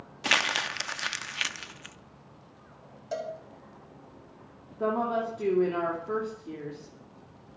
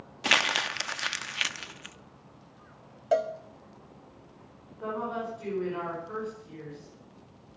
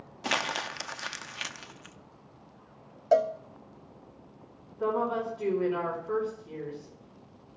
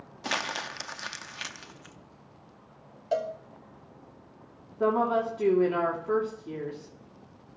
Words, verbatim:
Some of us do in our first years.